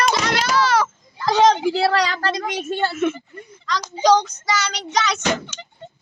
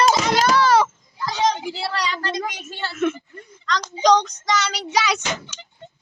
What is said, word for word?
Ano? Binira yata ni Bigyan. Ang jokes namin, guys.